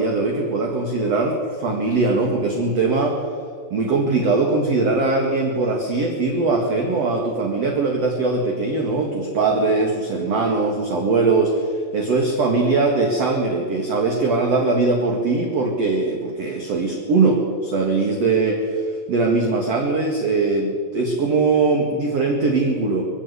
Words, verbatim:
de hoy que pueda considerar familia, ¿no? Porque es un tema muy complicado considerar a alguien, por así decirlo, ajeno a tu familia con la que te has criado de pequeño, ¿no? Tus padres, tus hermanos, tus abuelos, eso es familia de sangre, que sabes que van a dar la vida por ti porque, porque sois uno, o sea, venís de, de las mismas sangres, eh, es como diferente vínculo.